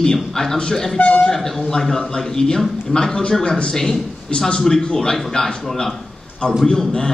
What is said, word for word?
Idiom. I, I'm sure every culture have their own like a, like an idiom. In my culture, we have a saying. It sounds really cool, right, for guys growing up. A real man